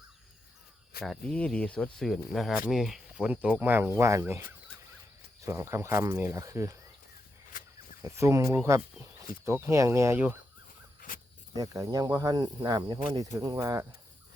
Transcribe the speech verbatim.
อากาศดีดีสดชื่นนะครับมีฝนตกมาเมื่อวานนี่ช่วงค่ำๆนี่แหละคือซุ่มดูครับสิตกแห้งแน่อยู่แต่ก็ยังบ่ทันน้ำยังพอได้ถึงว่า